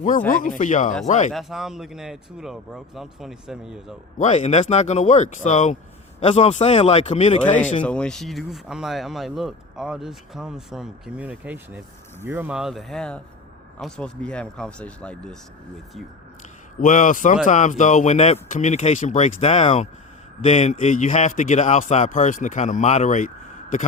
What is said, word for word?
We're rooting for y'all, that's right? How, that's how I'm looking at it too, though, bro. Because I'm twenty-seven years old. Right, and that's not gonna work. Right. So that's what I'm saying. Like communication. So, so when she do, I'm like, I'm like, look, all this comes from communication. If you're my other half, I'm supposed to be having conversations like this with you. Well, sometimes but, though, yeah. when that communication breaks down, then it, you have to get an outside person to kind of moderate